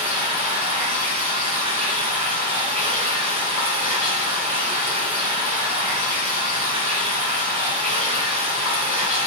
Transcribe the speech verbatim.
(no speech)